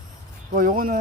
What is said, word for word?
또 요거는